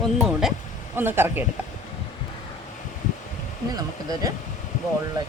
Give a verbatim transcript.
ഒന്നുകൂടെ ഒന്ന് കറക്കിയെടുക്കാം. ഇനി നമുക്കിതൊരു ബോളിലേക്ക്